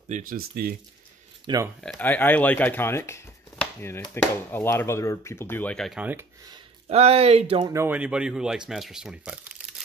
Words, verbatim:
It's just the, you know, I, I like Iconic, and I think a, a lot of other people do like Iconic. I don't know anybody who likes Masters twenty-five.